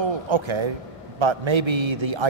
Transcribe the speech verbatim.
Okay, but maybe the